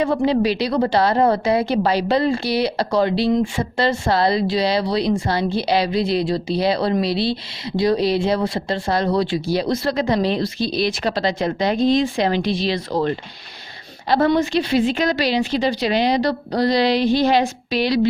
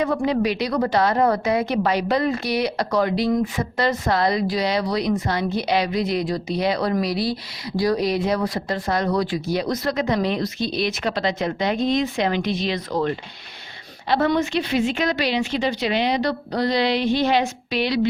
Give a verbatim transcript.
वो अपने बेटे को बता रहा होता है कि बाइबल के अकॉर्डिंग सत्तर साल जो है वो इंसान की एवरेज एज होती है और मेरी जो एज है वो सत्तर साल हो चुकी है। उस वक़्त हमें उसकी एज का पता चलता है कि he is seventy years old. अब हम उसकी फ़िज़िकल अपीयरेंस की तरफ चले हैं तो ही हैज़ पेल